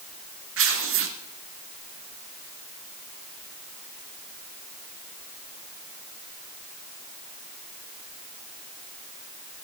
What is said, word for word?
(no speech)